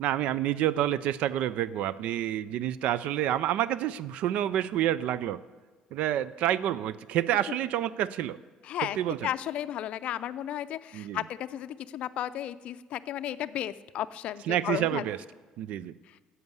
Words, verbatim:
না আমি আমি নিজেও তাহলে চেষ্টা করে দেখব। আপনি জিনিসটা আসলে আমা আমার কাছে শু শুনেও বেশ উইয়ার্ড লাগলো। এটা ট্রাই করব। খেতে আসলেই চমৎকার ছিল। হ্যাঁ, সত্যি খেতে বলছেন? আসলেই ভালো লাগে। আমার মনে হয় যে জি। হাতের কাছে যদি কিছু না পাওয়া যায় এই চিজ থাকে মানে এটা বেস্ট অপশন যে স্ন্যাকস গরম হিসাবে ভাত বেস্ট। জি, জি।